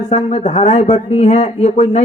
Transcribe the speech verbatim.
संघ में धाराएं बढ़नी है, ये कोई नई